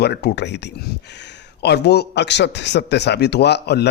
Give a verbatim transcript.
पर टूट रही थी और वो अक्षत सत्य साबित हुआ और